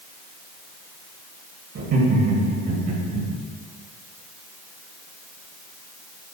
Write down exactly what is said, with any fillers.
(no speech)